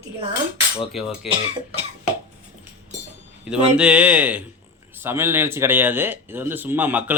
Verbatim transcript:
ஊற்றிக்கலாம். Okay okay. இது வந்து சமையல் நிகழ்ச்சி கிடையாது, இது வந்து சும்மா மக்கள்